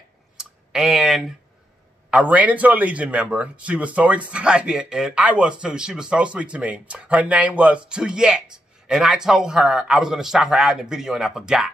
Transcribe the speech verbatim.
And I ran into a Legion member. She was so excited, and I was too. She was so sweet to me. Her name was Tuyette. And I told her I was going to shout her out in the video, and I forgot.